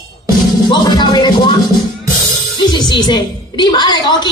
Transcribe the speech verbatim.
我不要你来看，你是是谁？你妈来给我记。